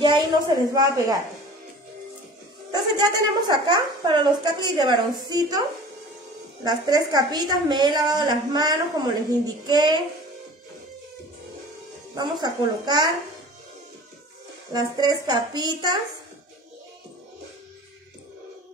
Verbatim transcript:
y ahí no se les va a pegar. Entonces ya tenemos acá para los cupcakes de varoncito las tres capitas. Me he lavado las manos como les indiqué. Vamos a colocar las tres capitas.